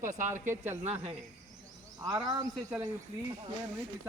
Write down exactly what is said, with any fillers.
पसार के चलना है, आराम से चलेंगे प्लीज, शेयर नहीं